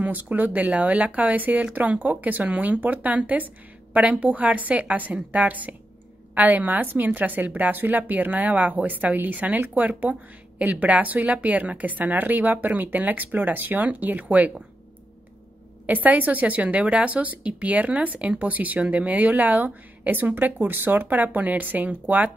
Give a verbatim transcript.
músculos del lado de la cabeza y del tronco que son muy importantes para empujarse a sentarse. Además, mientras el brazo y la pierna de abajo estabilizan el cuerpo, el brazo y la pierna que están arriba permiten la exploración y el juego. Esta disociación de brazos y piernas en posición de medio lado es un precursor para ponerse en cuatro